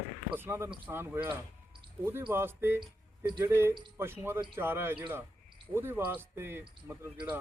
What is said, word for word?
ਫਸਲਾਂ ਦਾ ਨੁਕਸਾਨ ਹੋਇਆ ਉਹਦੇ ਵਾਸਤੇ ਤੇ ਜਿਹੜੇ ਪਸ਼ੂਆਂ ਦਾ ਚਾਰਾ ਹੈ ਜਿਹੜਾ ਉਹਦੇ ਵਾਸਤੇ ਮਤਲਬ ਜਿਹੜਾ